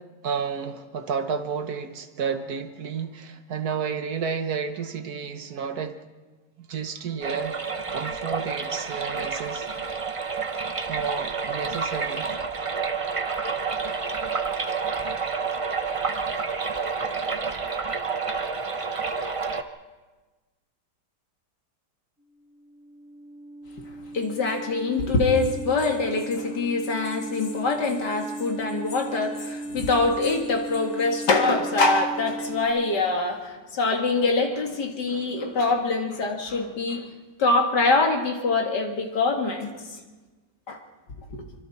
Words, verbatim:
um, I thought about it that deeply, and now I realize electricity is not a, just a comfort; it's a necess- uh, necessary. Exactly. In today's world, electricity is as important as food and water. Without it, the progress stops. Uh, that's why uh, solving electricity problems uh, should be top priority for every government.